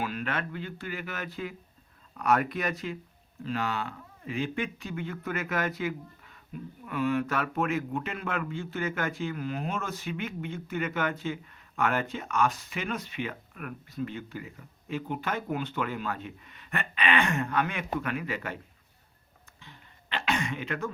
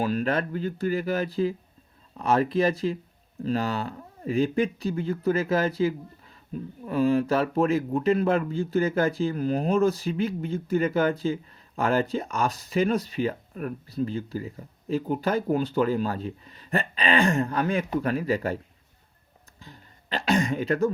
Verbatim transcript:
কনরাড বিযুক্ত রেখা আছে, আর কি আছে না রেপেত্রি বিযুক্ত রেখা আছে, তারপরে গুটেনবার্গ বিযুক্ত রেখা আছে, মোহর ও সিভিক বিযুক্তি রেখা আছে, আর আছে আস্থেনোস্ফিয়ার বিযুক্তি রেখা। এই কোথায় কোন স্তরের মাঝে আমি একটুখানি দেখাই। এটা তো